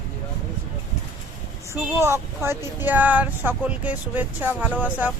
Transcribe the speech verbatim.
শুভ অক্ষয় তৃতীয়ার সকলকে শুভেচ্ছা, ভালোবাসা।